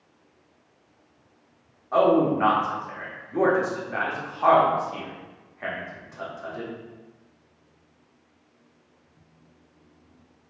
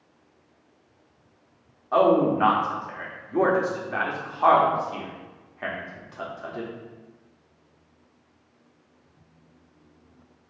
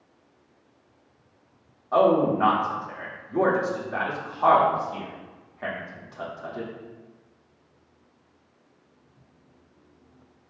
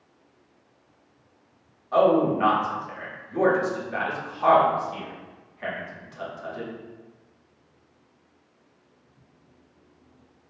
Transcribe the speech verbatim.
"Oh, nonsense, Eric. You're just as bad as Carlos here," Harrington tut-tutted.